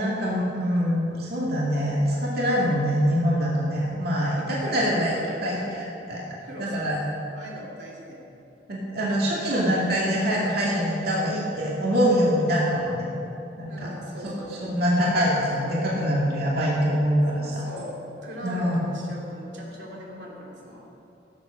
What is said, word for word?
なんか、ううん、そうだね。使ってないもんね、日本だとね。まあ、痛くなるぐらい高いよね、みたいな。だから、ああいうのも大事だよね。あの、初期の段階で早く歯医者に行った方がいいって思うようになるかもね。なんか、うん、そうそ、そうそう。そんな高いとさ、でっかくなるとやばいって思うからさ。そう。クラウンとうん。かしちゃうとむちゃくちゃお金かかるからさ。